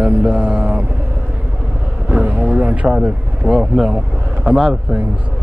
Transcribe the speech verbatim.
And uh, you know, we're going to try to, well, no, I'm out of things.